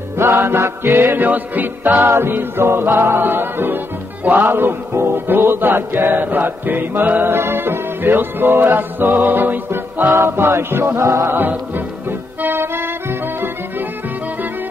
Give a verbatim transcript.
Lá naquele hospital isolado, qual o fogo da guerra queimando meus corações apaixonados.